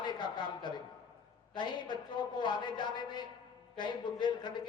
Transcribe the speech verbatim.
का काम करेंगे। कहीं बच्चों को आने जाने में, कहीं बुंदेलखंड